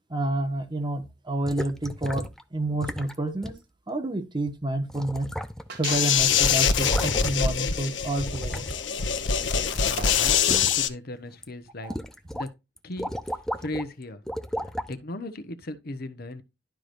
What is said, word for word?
uh, you know, availability for emotional presence. How do we teach mindfulness togetherness without discussing morning tools altogether? I think togetherness feels like the key phrase here. Technology itself is in the